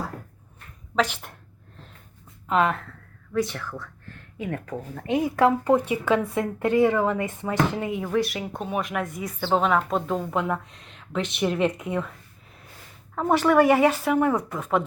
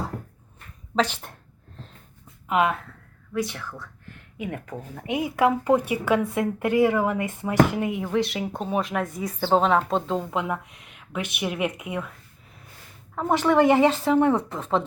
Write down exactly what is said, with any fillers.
Бачите? А, вичахло. І не повна. І компотик концентрований, смачний. Вишеньку можна з'їсти, бо вона подовбана, без черв'яків. А можливо, я, я ж все одно впаду.